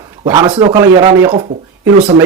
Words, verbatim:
waxaana sidoo kale yaraanaya qofku inuu sameeyo